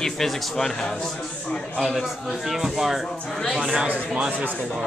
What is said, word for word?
Physics Funhouse. Uh, the, the theme of our funhouse is monsters galore.